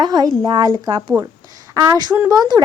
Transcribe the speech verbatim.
হয় লাল কাপড়। আসুন বন্ধুরা